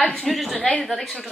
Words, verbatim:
Eigenlijk is nu dus de reden dat ik zo